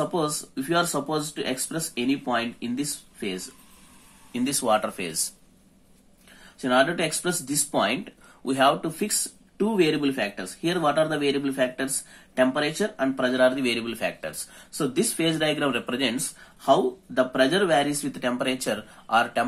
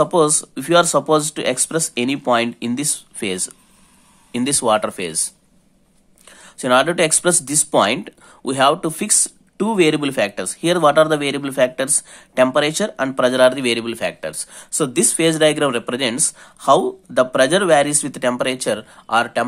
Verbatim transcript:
Suppose if you are supposed to express any point in this phase, in this water phase. So in order to express this point, we have to fix two variable factors. Here what are the variable factors? Temperature and pressure are the variable factors. So this phase diagram represents how the pressure varies with temperature or temperature